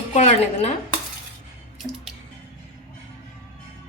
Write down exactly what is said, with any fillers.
ಇಟ್ಕೊಳ್ಳೋಣ ಇದನ್ನು.